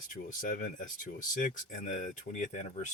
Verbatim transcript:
S two oh seven, S two oh six, and the twentieth anniversary